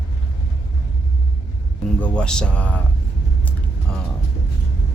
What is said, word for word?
yung gawa sa uh,